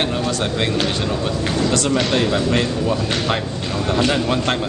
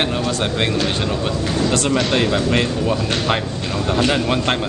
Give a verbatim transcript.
And once I play the mission open, doesn't matter if I play over one hundred times, you know, the one hundred and one time